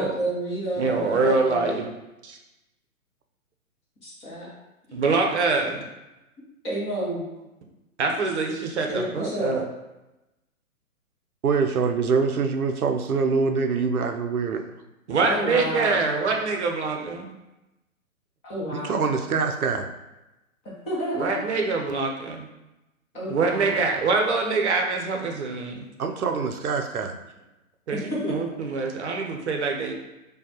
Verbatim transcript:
in real life. Block up. Hey, no. I feel like you should shut the fuck up. Go ahead, Shorty, because ever since you been talking to that little nigga, you been acting weird. What nigga? What nigga, Blanca? You talking to Sky Sky. What nigga, Blanca? What nigga? What little nigga I been talking to me? I'm talking to Sky Sky. Cause you doing too much. I don't even play like that.